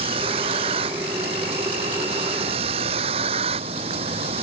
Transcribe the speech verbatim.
(no speech)